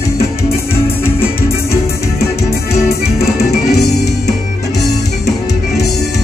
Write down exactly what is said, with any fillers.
(no speech)